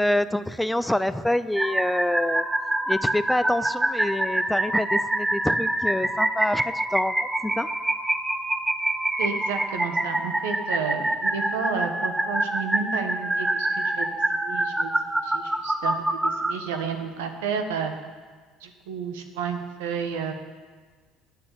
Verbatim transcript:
euh, ton crayon sur la feuille et, euh, et tu fais pas attention, mais tu arrives à dessiner des trucs euh, sympas. Après, tu t'en rends compte, c'est ça? C'est exactement ça. En fait, euh, d'abord, euh, parfois, je n'ai même pas une idée de ce que je vais dessiner. Je me dis, j'ai juste envie de dessiner, j'ai rien d'autre à faire. Euh, du coup, je prends une feuille. Euh,